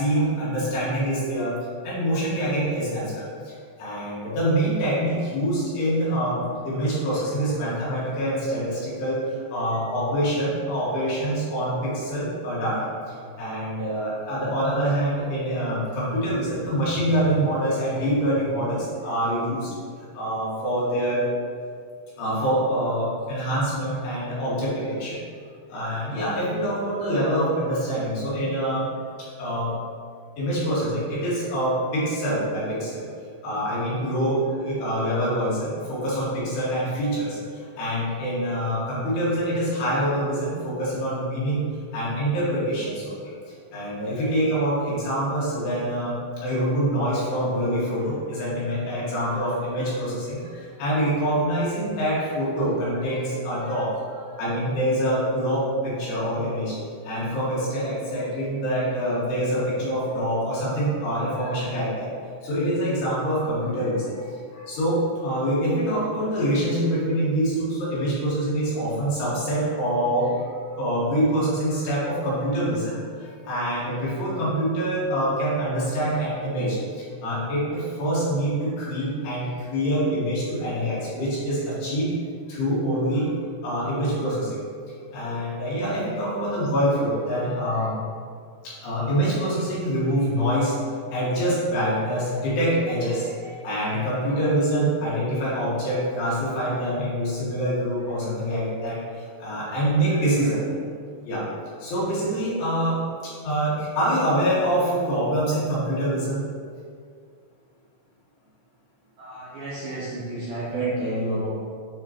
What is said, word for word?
easy understanding is there, and motion tagging is as well. And the main technique used in uh, image processing is mathematical and statistical uh, operation operations on pixel uh, data. And uh, other, on other hand, in uh, computer vision, the machine learning models and deep learning models are used uh, for their uh, for uh, enhancement and object detection. And yeah, if we talk about the level of understanding, so in uh, uh, image processing, it is uh, pixel by pixel. Uh, I mean, low uh, level version focus on pixel and features. And in uh, computer vision, it is high level vision focusing on meaning and interpretations only. And if we take about examples, then um, removing noise from blurry photo is an ima- example of image processing, and recognizing that photo contains a dog. I mean, there is a raw picture or image, and from ext- extracting that uh, there is a picture of dog or something uh, information like that. So it is an example of computer vision. So uh, we- if we talk about the relationship between in these two, so image processing is often subset or uh, pre-processing step of computer vision. And before computer uh, can understand an image, uh, it first need to clean and clear image to analyze, which is achieved through only uh, image processing. And uh, yeah, if we talk about the workflow, then um, uh, image processing remove noise, adjust brightness, detect edges, and computer vision identify object, classify them into similar group or something like that, uh, and make decision. Yeah. So basically, uh, uh, are you aware of problems in computer vision? Uh, yes, yes, Nitish, I can tell you about.